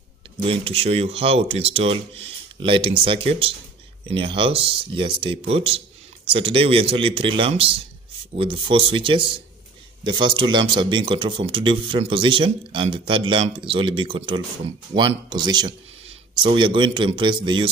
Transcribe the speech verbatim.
I'm going to show you how to install lighting circuit in your house. Just stay put. So today we installed three lamps with four switches. The first two lamps are being controlled from two different positions, and the third lamp is only being controlled from one position. So we are going to impress the user